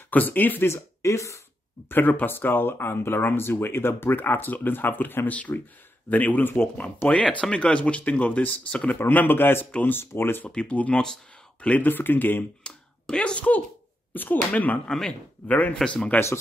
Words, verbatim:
Because if this, if Pedro Pascal and Bella Ramsey were either break actors or didn't have good chemistry, then it wouldn't work, man. But yeah, tell me guys what you think of this second episode. Remember guys, don't spoil it for people who've not played the freaking game. But yeah, it's cool. It's cool. I'm in, man. I'm in. Very interesting, man, guys. So